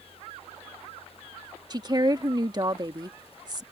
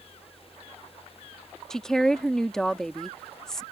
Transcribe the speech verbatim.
She carried her new doll baby,